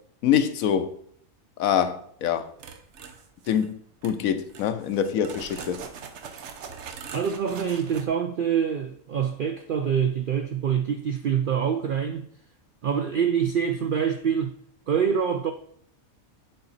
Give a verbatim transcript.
nicht so äh, ja, dem gut geht, ne, in der Fiat-Geschichte. Das ist noch ein interessanter Aspekt, da die, die deutsche Politik, die spielt da auch rein. Aber eben, ich sehe zum Beispiel Euro,